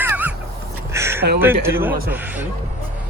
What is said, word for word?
Ano ba kayo mo so?